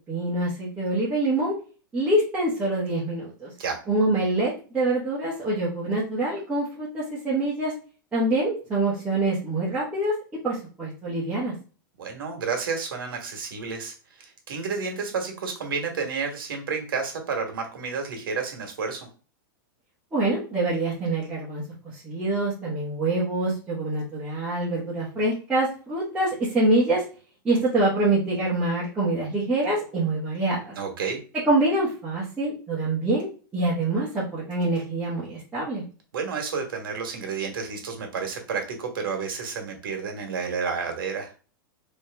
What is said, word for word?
pino, aceite de oliva y limón, lista en solo diez minutos. Ya. Un omelette de verduras o yogur natural con frutas y semillas también son opciones muy rápidas y por supuesto livianas. Bueno, gracias, suenan accesibles. ¿Qué ingredientes básicos conviene tener siempre en casa para armar comidas ligeras sin esfuerzo? Bueno, deberías tener garbanzos cocidos, también huevos, yogur natural, verduras frescas, frutas y semillas, y esto te va a permitir armar comidas ligeras y muy variadas. Ok. Se combinan fácil, duran bien y además aportan energía muy estable. Bueno, eso de tener los ingredientes listos me parece práctico, pero a veces se me pierden en la heladera.